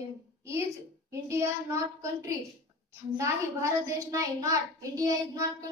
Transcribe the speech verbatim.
Is India not country? नाही, भारत देश नाही. Not. India is not country.